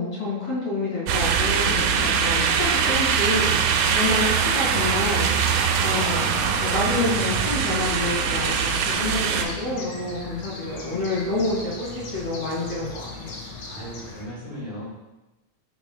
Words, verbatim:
엄청 큰 도움이 될 것 같고 스트레스 굉장히 크다고요. 나중에 그냥 큰 전화인데 너무 감사드려요. 오늘 너무 진짜 꿀팁들 너무 많이 배운 것 같아요. 아유, 별 말씀을요.